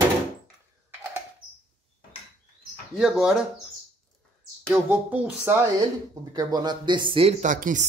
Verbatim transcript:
E agora eu vou pulsar ele, o bicarbonato descer, ele tá aqui em cima.